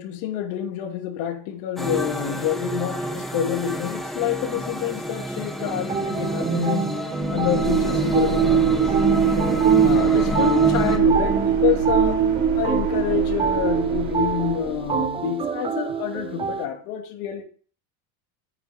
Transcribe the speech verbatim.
Choosing a dream job is a practical uh, journey, not just a decision. It's like a decision that shapes the identity, happiness, and the future. Uh, it's from childhood when people uh, are encouraged uh, to dream uh, big, as an adulthood, but approach really